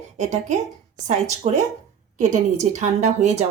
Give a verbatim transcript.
এটাকে সাইজ করে কেটে নিয়েছি ঠান্ডা হয়ে যাওয়া।